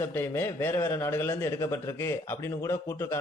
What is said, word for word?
time வேற வேற நாடுகள்ல இருந்து எடுக்கப்பட்டிருக்கு அப்படின்னு கூட கூற்று